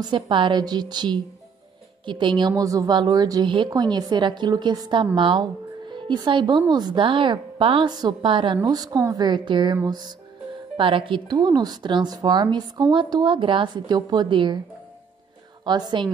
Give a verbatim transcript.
separa de ti. Que tenhamos o valor de reconhecer aquilo que está mal e saibamos dar passo para nos convertermos, para que tu nos transformes com a tua graça e teu poder. Ó Senhor,